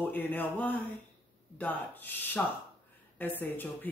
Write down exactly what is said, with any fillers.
O N L Y dot shop, S H O P.